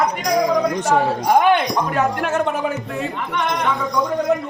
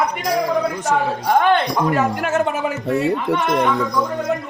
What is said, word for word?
அப்படி அத்திநகர் படபடித்து நாங்கள் கௌரவர்கள்